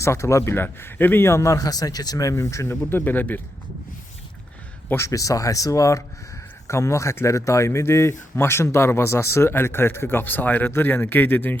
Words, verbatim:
satıla bilər. Evin yanına arxasından keçmək mümkündür. Burada belə bir boş bir sahəsi var. Kommunal xətləri daimidir. Maşın darvazası, əl kalitka qapısı ayrıdır. Yəni qeyd edeyim